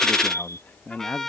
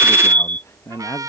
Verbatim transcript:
the ground. And as